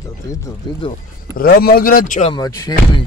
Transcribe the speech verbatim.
Vidu, vidu. Რა მაგრა ჭამა ჩემი.